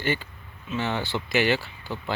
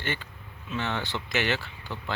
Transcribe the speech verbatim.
एक सोबती आहे एक तो